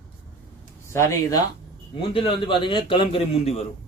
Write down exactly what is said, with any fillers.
Sorry தான். முந்தில வந்து பார்த்தீங்கன்னா கலம்கரி முந்தி வரும்.